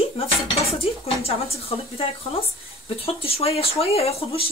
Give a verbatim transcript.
نفس الطاسه دي تكون انت عملتي الخليط بتاعك خلاص، بتحطي شويه شويه ياخد وش